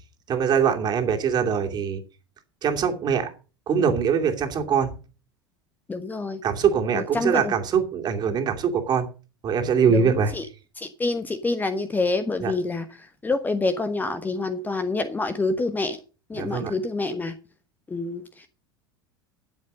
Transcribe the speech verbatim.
Trong cái giai đoạn mà em bé chưa ra đời thì chăm sóc mẹ cũng đồng nghĩa với việc chăm sóc con. Đúng rồi. Cảm xúc của mẹ cũng sẽ là cảm xúc ảnh hưởng đến cảm xúc của con. Rồi em sẽ lưu ý việc này. Chị chị tin chị tin là như thế, bởi dạ. vì là lúc em bé còn nhỏ thì hoàn toàn nhận mọi thứ từ mẹ, nhận dạ, mọi vâng thứ ạ. từ mẹ mà. Ừ.